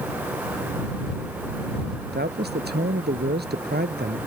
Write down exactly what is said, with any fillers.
Doubtless the tone of the words deprived them